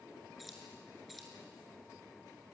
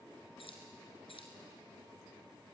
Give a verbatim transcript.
(no speech)